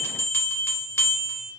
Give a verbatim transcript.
(no speech)